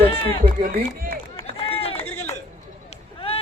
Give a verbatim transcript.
Premier League.